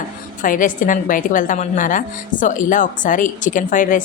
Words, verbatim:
Fried rice తినడానికి బయటకు వెళ్తామంటున్నారా? So ఇలా ఒకసారి చికెన్ ఫ్రైడ్ రైస్